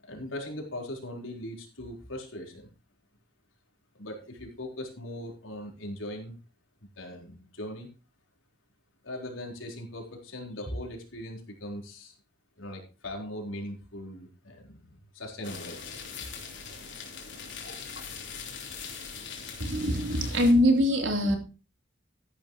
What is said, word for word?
And rushing the process only leads to frustration. But if you focus more on enjoying than journey rather than chasing perfection, the whole experience becomes, you know, like far more meaningful and sustainable. And maybe uh,